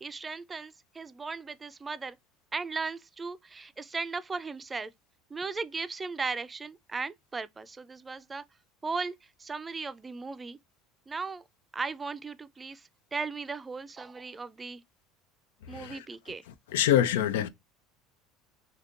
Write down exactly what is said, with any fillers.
He strengthens his bond with his mother and learns to stand up for himself. Music gives him direction and purpose. So, this was the whole summary of the movie. Now, I want you to please tell me the whole summary of the movie P K. Sure, sure, definitely.